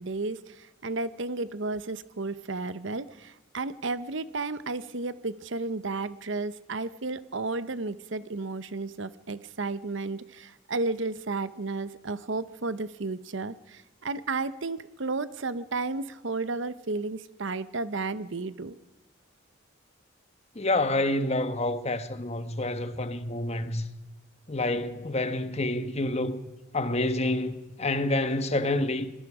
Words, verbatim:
days, and I think it was a school farewell. And every time I see a picture in that dress, I feel all the mixed emotions of excitement, a little sadness, a hope for the future. And I think clothes sometimes hold our feelings tighter than we do. Yeah, I love how fashion also has a funny moments. Like when you think you look amazing and then suddenly